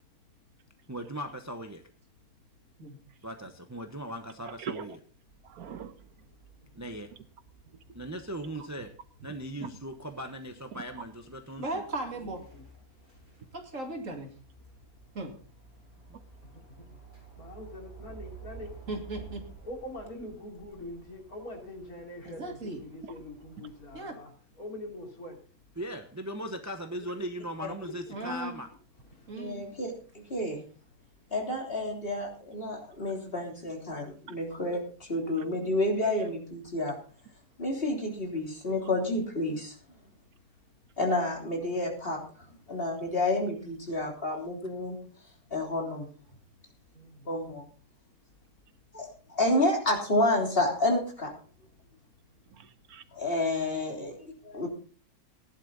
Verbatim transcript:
ho adwuma pesa wo ye what as ho adwuma wan kasa pesa wo ye na ye na nyese hu se na ne yi nsuo koba na ne so pa ye manjo so beton nsuo ka me bo atra be dwane hm exactly yeah yeah they be almost a casa bezo ne you know man no say sika ma okay and that and there na Miss Banks can make correct to do me the way bia me P T R me fi kiki bis me ko G please and I me dey pap and I me dey me P T R ba moving e honom omo enye at once entka eh